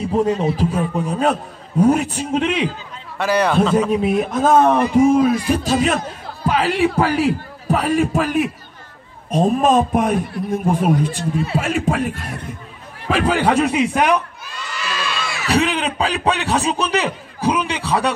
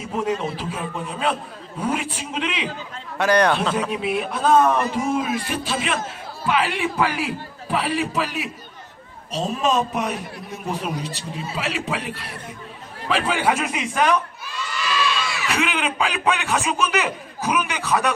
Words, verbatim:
이번엔 어떻게 할 거냐면 우리 친구들이 하나야. 선생님이 하나 둘 셋 하면 빨리빨리 빨리빨리 엄마 아빠 있는 곳에 우리 친구들이 빨리빨리 가야 돼. 빨리빨리 가줄 수 있어요? 그래 그래 빨리빨리 가줄 건데 그런데 가다가